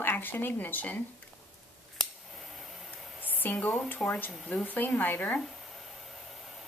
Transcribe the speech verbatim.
action ignition, single torch blue flame lighter,